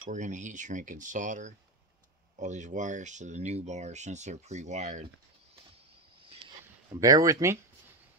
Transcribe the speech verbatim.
we're going to heat shrink and solder all these wires to the new bars since they're pre-wired. Bear with me.